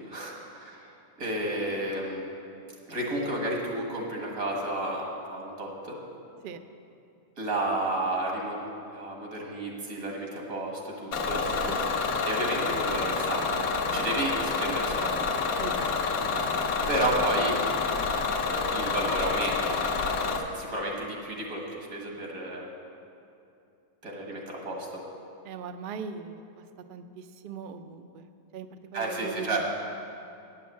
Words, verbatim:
Ehm, perché comunque magari tu compri una casa a un tot, Sì. la rimo la modernizzi, la rimetti a posto e tutto, e ovviamente quello ci sta, ci devi spendere soldi. Però poi il valore aumenta, sicuramente di più di quello che hai speso per per rimetterla a posto. Eh, ma ormai costa tantissimo ovunque, cioè in particolar Eh sì, sì, modo cioè